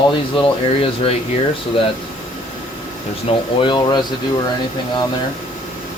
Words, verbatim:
all these little areas right here so that there's no oil residue or anything on there.